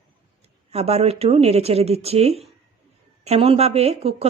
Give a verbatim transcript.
আবারও একটু নেড়ে চেড়ে দিচ্ছি। এমনভাবে কুক